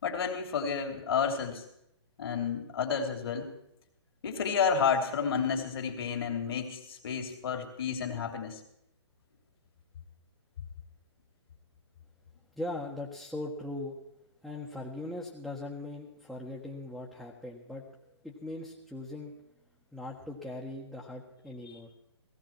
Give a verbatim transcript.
But when we forgive ourselves and others as well, we free our hearts from unnecessary pain and make space for peace and happiness. Yeah, that's so true. And forgiveness doesn't mean forgetting what happened, but it means choosing not to carry the hurt anymore.